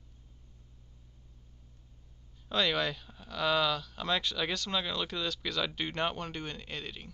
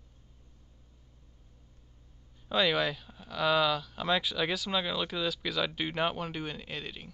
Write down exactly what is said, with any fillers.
Oh, anyway, uh, I'm actually, I guess I'm not going to look at this because I do not want to do any editing.